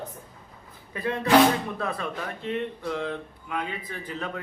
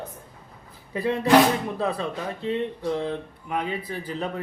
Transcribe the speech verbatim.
त्याच्यानंतर असा एक मुद्दा असा होता की मागेच जिल्हा